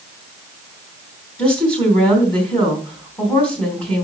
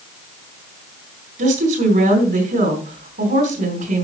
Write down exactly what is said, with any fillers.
Just as we rounded the hill, a horseman came